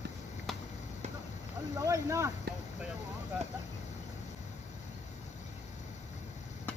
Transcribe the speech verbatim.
Laway na.